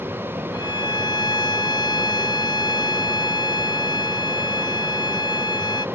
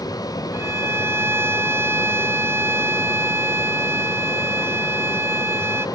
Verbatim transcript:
(no speech)